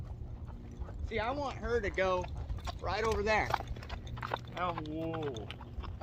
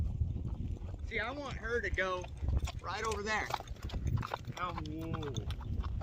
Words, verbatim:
See, I want her to go right over there. Oh, whoa.